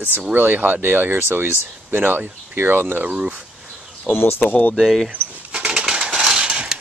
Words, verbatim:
It's a really hot day out here, so he's been out here on the roof almost the whole day.